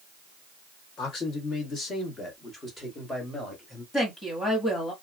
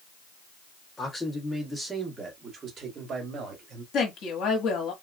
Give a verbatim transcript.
Oxen did made the same bet, which was taken by Melek, and... Thank you, I will.